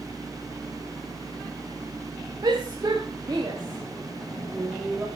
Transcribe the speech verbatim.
Mister Venus.